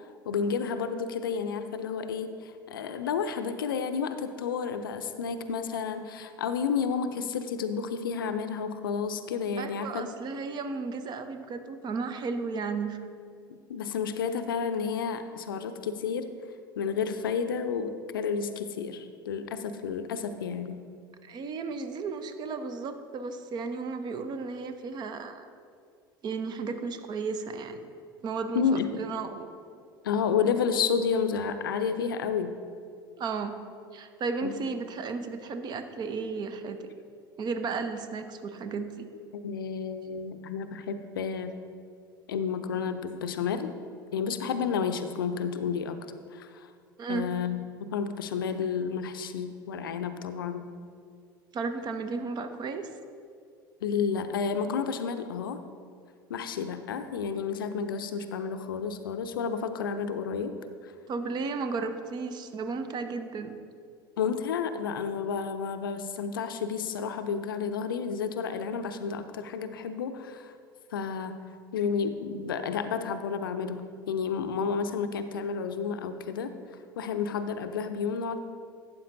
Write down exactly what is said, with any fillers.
وبنجيبها برضو كده يعني عارفة اللي هو ايه، آه، ده واحدة كده يعني وقت الطوارئ بقى سناك مثلا، او يوم يا ماما كسلتي تطبخي فيها اعملها وخلاص كده يعني ايوه، عارفة. اصل هي منجزة قوي بجد وطعمها حلو يعني. بس مشكلتها فعلا ان هي سعرات كتير من غير فايدة وكالوريز كتير للأسف للأسف يعني. هي مش دي المشكلة بالظبط، بس يعني هما بيقولوا ان هي فيها يعني حاجات مش كويسة، يعني مواد مم. مسرطنة و... اه وليفل الصوديوم ع- عالية فيها قوي. اه. طيب انتي بتح... انتي بتحبي اكل ايه حادق غير بقى السناكس والحاجات دي؟ آه، انا بحب المكرونة بالبشاميل، يعني بس بحب النواشف ممكن تقولي اكتر. امم. آه، مكرونة بالبشاميل، محشي ورق عنب طبعا. تعرفي تعمليهم بقى كويس؟ لا، آه، مكرونة بشاميل اه، محشي لأ، يعني من ساعة ما اتجوزت مش بعمله خالص خالص ولا بفكر اعمله قريب. طب ليه ما جربتيش؟ ده ممتع جدا. ممتع؟ لا انا ما ب- ما بستمتعش بيه الصراحة، بيوجع لي ظهري بالذات ورق العنب عشان ده اكتر حاجة بحبه. ف يعني ب... لا بتعب وانا بعمله، يعني ماما مثلا ما كانت تعمل عزومة او كده واحنا بنحضر قبلها بيوم نقعد